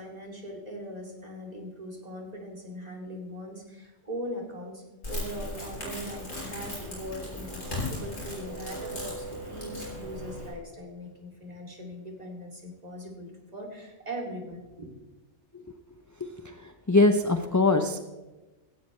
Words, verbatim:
financial errors and improves confidence in handling one's own accounts. Overall, online banking has evolved in accessible tool that adapts to each user's lifestyle, making financial independence impossible to- for everyone. Yes, of course.